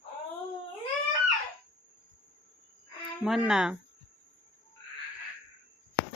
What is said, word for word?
म्हण ना.